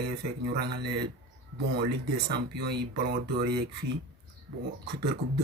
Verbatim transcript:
fekk ñu rangale bon Ligue des champions yi ballon d'or yeeg fii bon super coupe